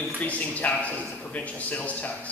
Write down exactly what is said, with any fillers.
increasing taxes, the provincial sales tax.